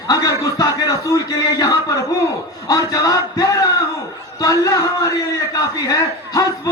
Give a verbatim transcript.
अगर गुस्ताखे रसूल के लिए यहाँ पर हूँ और जवाब दे रहा हूँ तो अल्लाह हमारे लिए काफी है।